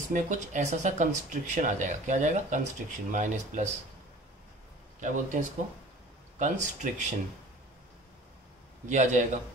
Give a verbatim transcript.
इसमें कुछ ऐसा सा कंस्ट्रिक्शन आ जाएगा। क्या आ जाएगा? कंस्ट्रिक्शन। माइनस प्लस क्या बोलते हैं इसको? कंस्ट्रिक्शन। ये आ जाएगा।